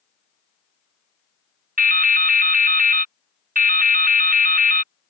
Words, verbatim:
(no speech)